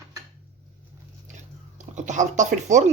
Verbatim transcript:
كنت حاطاه في الفرن